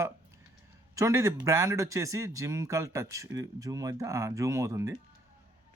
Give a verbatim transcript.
చూడండి, ఇది బ్రాండెడ్ వచ్చేసి జిమ్కల్ టచ్. ఇది జూమ్ అయితే జూమ్ అవుతుంది.